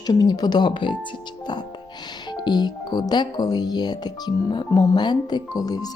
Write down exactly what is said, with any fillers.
що мені подобається читати. І деколи є такі моменти, коли